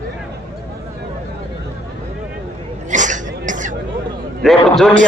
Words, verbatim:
రేపు జూనియర్